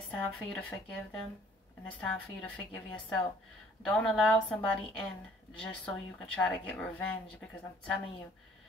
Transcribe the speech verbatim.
It's time for you to forgive them, and it's time for you to forgive yourself. Don't allow somebody in just so you can try to get revenge, because I'm telling you,